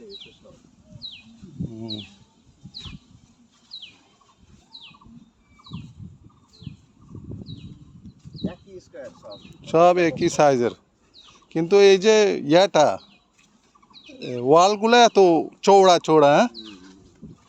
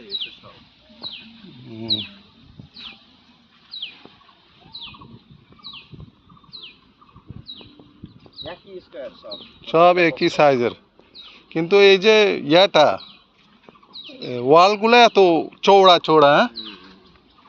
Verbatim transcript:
Hmm. সব একই সাইজের, কিন্তু এই যে ইয়াটা ওয়ালগুলো এত চৌড়া চৌড়া, হ্যাঁ